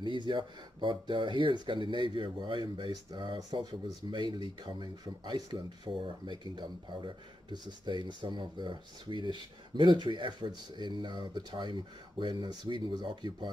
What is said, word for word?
Indonesia, but uh, here in Scandinavia, where I am based, uh, sulfur was mainly coming from Iceland for making gunpowder to sustain some of the Swedish military efforts in uh, the time when uh, Sweden was occupied